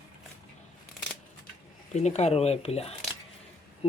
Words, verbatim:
പിന്നെ കറിവേപ്പില.